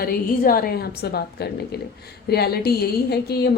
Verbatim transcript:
ही जा रहे हैं आपसे बात करने के लिए। रियलिटी यही है कि ये